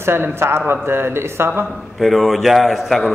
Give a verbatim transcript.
Salim تعرض لإصابة. Pero ya está con